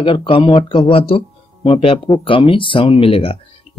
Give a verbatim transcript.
अगर कम वाट का हुआ तो वहां पे आपको कम ही साउंड मिलेगा।